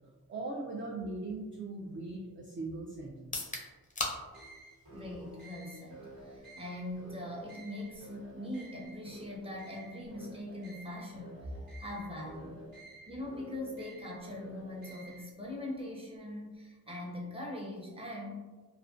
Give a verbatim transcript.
all without needing to read a single sentence. Great, well said. And uh, it makes me appreciate that every mistake in the fashion have value. You know, because they capture moments of experimentation and the courage and